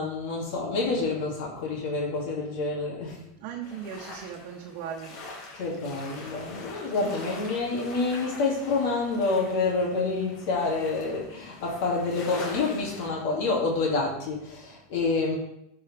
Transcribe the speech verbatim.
Non so, a me piacerebbe un sacco ricevere cose del genere. Anche io sì, sì, la penso uguale. Che bello. Guarda, mi, mi, mi stai spronando per, per iniziare a fare delle cose. Io ho visto una cosa, io ho due gatti e